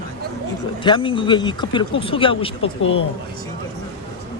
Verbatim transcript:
대한민국에 이 커피를 꼭 소개하고 싶었고